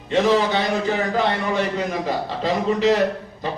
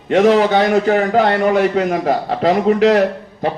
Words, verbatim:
ఏదో ఒక ఆయన వచ్చాడంట, ఆయన వాళ్ళు అయిపోయిందంట. అట్లా అనుకుంటే